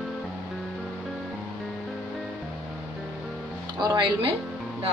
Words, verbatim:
और ऑयल में